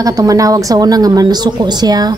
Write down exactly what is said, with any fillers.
katong manawag sa una nga manasuko siya.